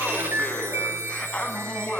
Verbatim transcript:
(no speech)